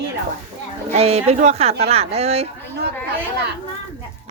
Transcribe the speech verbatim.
ไอ้ไปดัวขาดตลาดได้เลย